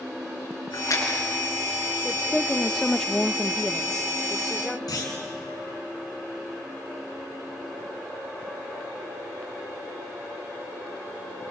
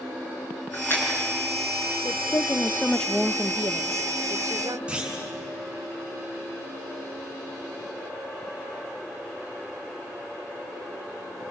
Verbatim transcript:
It's taking us so much warmth and healing. This is up.